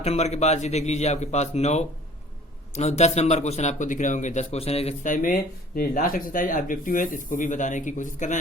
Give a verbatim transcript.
Number के पास ये देख लीजिए आपके पास नौ दस नंबर क्वेश्चन आपको दिख रहे होंगे। दस क्वेश्चन एक्सरसाइज में लास्ट एक्सरसाइज ऑब्जेक्टिव है, इसको भी बताने की कोशिश करना है।